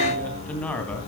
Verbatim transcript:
to Narva.